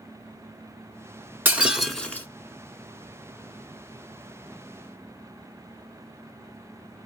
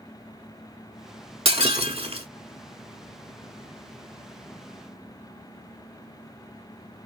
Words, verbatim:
(no speech)